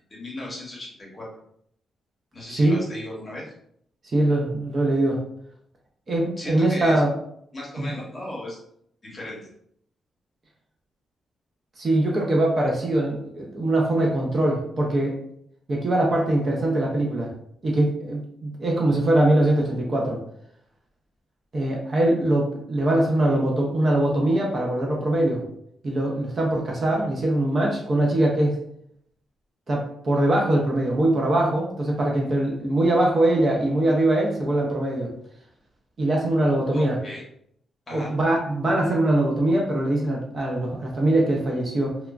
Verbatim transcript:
de mil novecientos ochenta y cuatro. No sé si lo has Sí, leído alguna vez. sí, lo lo he leído. En en Siento que es esta más o menos, ¿no? ¿O es diferente? sí, yo creo que va parecido en eh, una forma de control, porque y aquí va la parte interesante de la película, y que, eh, es como si fuera mil novecientos ochenta y cuatro. Eh, a él lo le van a hacer una loboto una lobotomía para volverlo promedio, y lo lo están por casar, le hicieron un match con una chica que es está por debajo del promedio, muy por abajo, entonces para que entre el muy abajo ella y muy arriba él se vuelvan promedio, y le hacen una lobotomía. Okey. O Ajá. va van a hacer una lobotomía, pero le dicen a a lo a la familia que él falleció.